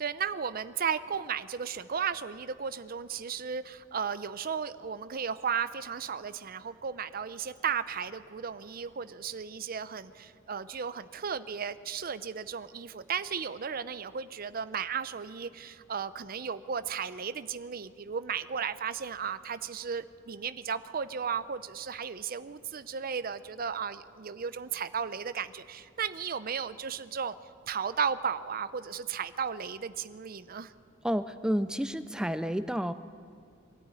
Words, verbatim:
对，那我们在购买这个选购二手衣的过程中，其实，呃，有时候我们可以花非常少的钱，然后购买到一些大牌的古董衣，或者是一些很呃，具有很特别设计的这种衣服。但是有的人呢，也会觉得买二手衣，呃，可能有过踩雷的经历，比如买过来发现啊，它其实里面比较破旧啊，或者是还有一些污渍之类的，觉得啊，有有种踩到雷的感觉。那你有没有就是这种淘到宝啊，或者是踩到雷的经历呢？哦，嗯，其实踩雷到